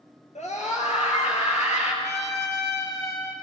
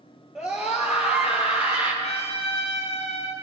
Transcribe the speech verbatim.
(no speech)